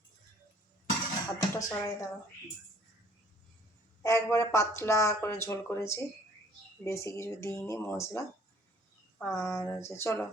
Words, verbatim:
হাতটা সরাই দাও। একবারে পাতলা করে ঝোল করেছি, বেশি কিছু দিইনি মশলা। আর হচ্ছে চলো